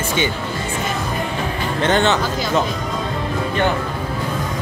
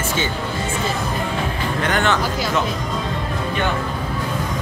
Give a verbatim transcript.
Escape. Escape. Jangan nak. Okay, okay. Lock. Ya.